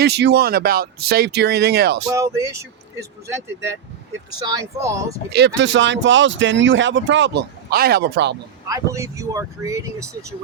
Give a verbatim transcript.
issue on about safety or anything else. Well, the issue is presented that if the sign falls... If, if the sign falls, then you have a problem. I have a problem. I believe you are creating a situation